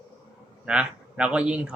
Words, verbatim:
นะแล้วก็ยิ่ง